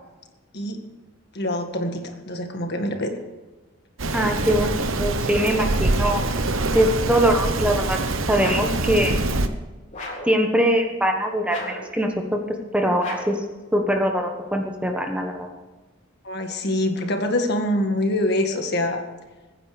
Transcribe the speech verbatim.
y lo automatizó. Entonces como que me lo quedé. Ah, qué bonito. Sí, me imagino. Es doloroso, la verdad. Sabemos que siempre van a durar menos que nosotros, pues, pero aún así es súper doloroso cuando se van, la verdad. Ay, sí, porque aparte son muy bebés, o sea,